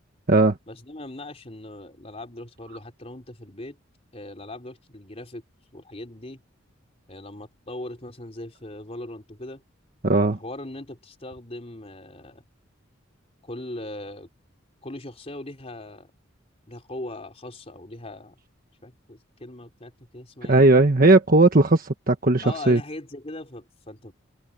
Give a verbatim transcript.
اه. بس ده ما يمنعش ان الالعاب دلوقتي برضه حتى لو انت في البيت، آه، الالعاب دلوقتي الجرافيك والحاجات دي، آه، لما اتطورت مثلا زي في فالورانت وكده، اه. فحوار ان انت بتستخدم آه، كل آه، كل شخصية وليها ليها قوة خاصة او ليها، مش فاكر الكلمة بتاعتها كده اسمها ايه. ايوه ايوه، هي القوات الخاصة بتاع كل اه ليها شخصية. حاجات زي كده، ف... فانت